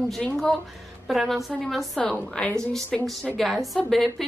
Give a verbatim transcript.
um jingle para nossa animação. Aí a gente tem que chegar e saber pedir